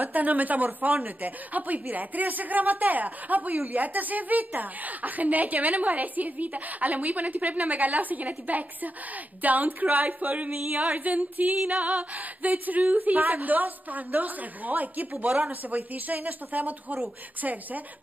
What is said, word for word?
Όταν να μεταμορφώνεται από υπηρέτρια σε γραμματέα, από Ιουλιέτα σε Εβίτα. Αχ ναι, και εμένα μου αρέσει η Εβίτα, αλλά μου είπαν ότι πρέπει να μεγαλώσω για να την παίξω. Don't cry for me, Argentina, the truth is... Πάντως, πάντως, εγώ εκεί που μπορώ να σε βοηθήσω είναι στο θέμα του χορού. Ξέρεις, ε,